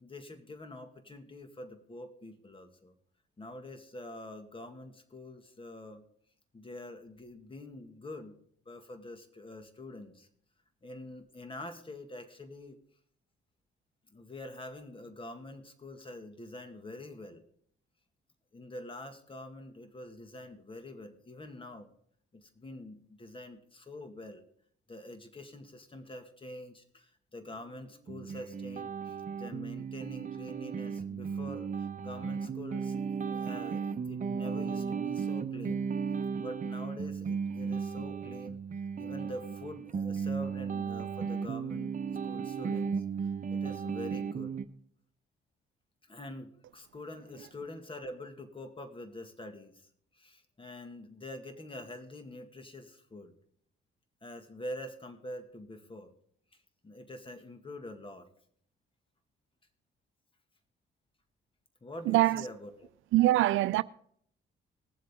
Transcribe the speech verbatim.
They should give an opportunity for the poor people also. Nowadays uh, government schools, uh, they are g- being good uh, for the st- uh, students. In in our state actually, we are having uh, government schools are designed very well. In the last government it was designed very well. Even now it's been designed so well. The education systems have changed, the government schools has changed, they're maintaining cleanliness. Before, government schools, uh, it never used to be so clean, but nowadays it, it is so clean. Even the food uh, served in, uh, for the government school students, it is very good. And student, students are able to cope up with their studies, and they are getting a healthy nutritious food, as whereas compared to before, it has uh, improved a lot. What do you say That's about it? yeah, yeah. That